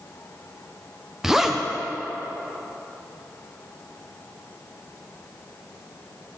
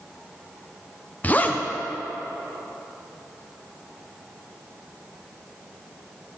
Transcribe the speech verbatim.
(no speech)